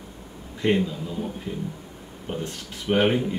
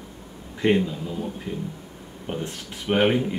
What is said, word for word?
pain, uh, no more pain. But the swelling